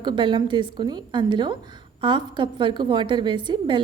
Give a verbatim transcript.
బెల్లం తీసుకుని అందులో హాఫ్ కప్ వరకు వాటర్ వేసి బెల్లం